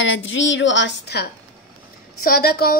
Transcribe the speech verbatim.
and a dri ro astha. Sadaqallahu